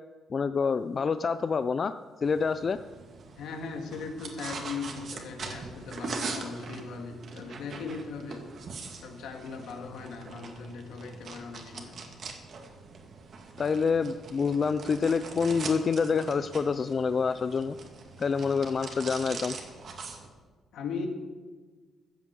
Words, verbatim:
মনে কর ভালো চা তো পাবো না সিলেটে আসলে? হ্যাঁ হ্যাঁ সিলেট তো চা সব চাগুলো ভালো হয় না, তাইলে বুঝলাম। তুই তাহলে কোন দুই তিনটা জায়গা সাজেস্ট করতেছিস মনে কর আসার জন্য? তাইলে মনে কর মানুষটা জানাইতাম। আমি